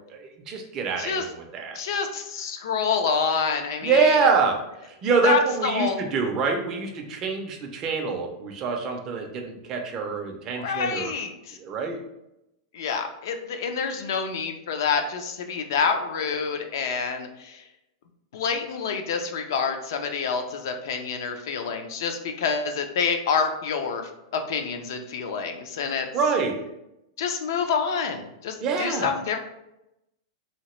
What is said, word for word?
Just get outta here Just with that. just scroll on, I mean, Yeah! You know, that's that's what the we used to whole do, right? We used to change the channel if we saw something that didn't catch our attention or Right! right? Yeah, it and there's no need for that just to be that rude and blatantly disregard somebody else's opinion or feelings just because it they aren't your opinions and feelings, and it's Right. just move on. Just do Yeah. something diff